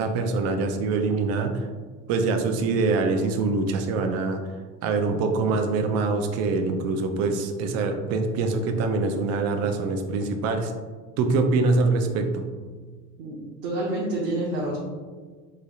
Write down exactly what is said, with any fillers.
esa persona haya sido eliminada, pues ya sus ideales y su lucha se van a, a ver un poco más mermados que él. Incluso pues esa, pienso que también es una de las razones principales. ¿Tú qué opinas al respecto? Totalmente tienes la razón.